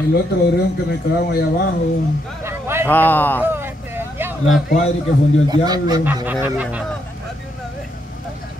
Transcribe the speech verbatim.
El otro río que me quedaba allá abajo. Ah. La cuadra que fundió el diablo.